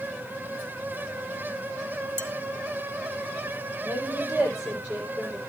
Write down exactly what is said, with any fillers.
Maybe you did, said Jake.